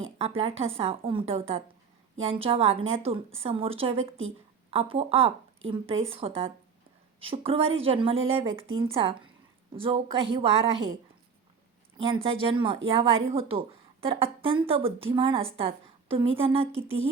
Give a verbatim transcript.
आपला ठसा उमटवतात. यांच्या वागण्यातून समोरच्या व्यक्ती आपोआप इम्प्रेस होतात. शुक्रवारी जन्मलेल्या व्यक्तींचा जो काही वार आहे, यांचा जन्म या वारी होतो तर अत्यंत बुद्धिमान असतात. तुम्ही त्यांना कितीही